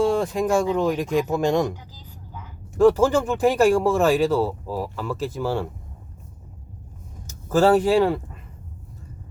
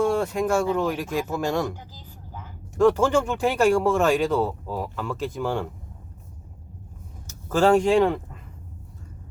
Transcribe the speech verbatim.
그 생각으로 이렇게 보면은 너 돈 좀 줄 테니까 이거 먹어라 이래도 어, 안 먹겠지만은 그 당시에는